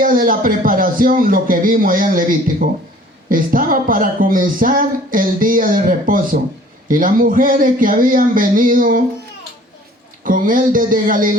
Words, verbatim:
de la preparación, lo que vimos allá en Levítico, estaba para comenzar el día de reposo. Y las mujeres que habían venido con él desde Galilea